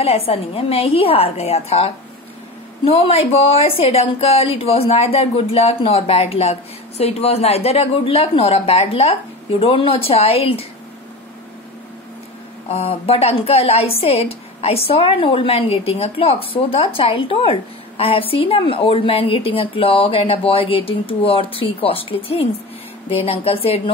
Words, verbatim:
ऐसा नहीं है, मैं ही हार गया था। No, my boy, said uncle, it was neither good luck nor bad luck. So it was neither a good luck nor a bad luck. You don't know, child. Uh, but uncle, I said, I saw an old man getting a clock. So the child told, I have seen an old man getting a clock and a boy getting two or three costly things. Then uncle said, no.